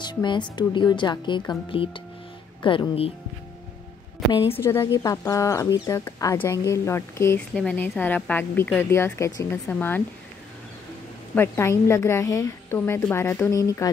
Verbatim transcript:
मैं स्टूडियो जाके कंप्लीट करूँगी। मैंने सोचा था कि पापा अभी तक आ जाएंगे लौट के, इसलिए मैंने सारा पैक भी कर दिया स्केचिंग का सामान, बट टाइम लग रहा है तो मैं दोबारा तो नहीं निकाल